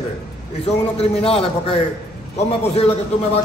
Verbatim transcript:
Y son unos criminales porque ¿cómo es posible que tú me vas